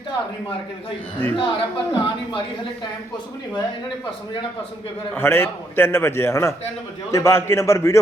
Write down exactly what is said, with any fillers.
ਧਾਰ ਨਹੀਂ ਮਾਰ ਕੇ ਦਿਖਾਈ। ਧਾਰ ਆਪਾਂ ਤਾਂ ਨਹੀਂ ਮਾਰੀ, ਹਲੇ ਟਾਈਮ ਕੁਛ ਵੀ ਨਹੀਂ ਹੋਇਆ, ਇਹਨਾਂ ਨੇ ਪਸਮ ਜਾਣਾ, ਪਸਮ ਕੇ ਫਿਰ ਹਲੇ ਤਿੰਨ ਵਜੇ ਹਨਾ, ਤੇ ਬਾਕੀ ਨੰਬਰ ਵੀਡੀਓ